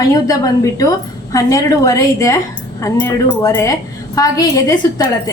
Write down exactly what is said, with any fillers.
ಆಯುಧ ಬಂದ್ಬಿಟ್ಟು ಹನ್ನೆರಡೂವರೆ ಇದೆ, ಹನ್ನೆರಡೂವರೆ. ಹಾಗೆ ಎದೆ ಸುತ್ತಳತೆ